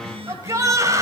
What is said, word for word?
Oh, God!